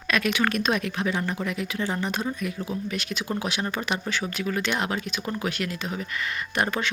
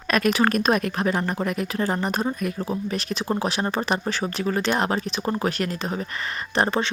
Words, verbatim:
এক একজন কিন্তু এক একভাবে রান্না করে, এক একজনের রান্নার ধরন এক এক রকম। বেশ কিছুক্ষণ কষানোর পর তারপর সবজিগুলো দিয়ে আবার কিছুক্ষণ কষিয়ে নিতে হবে। তারপর